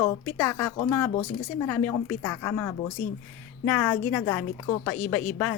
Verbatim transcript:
O, pitaka ko mga bossing, kasi marami akong pitaka mga bossing na ginagamit ko pa iba-iba